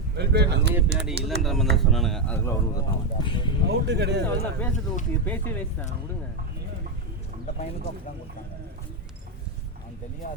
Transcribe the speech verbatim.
அங்கேயே பின்னாடி இல்லைன்ற மாதிரி தான் சொன்னானுங்க. அதுக்குள்ள அவுட் விட்டுட்டாங்க. அவுட்டு கிடையாது. அதான் பேசுறது அவுட்டு. பேசி வேஸ்ட் தான். விடுங்க. அந்த பையனுக்கும் அப்படி தான் கொடுத்தாங்க. அவன் தெரியாது.